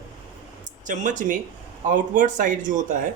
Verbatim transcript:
चम्मच में outward side जो होता है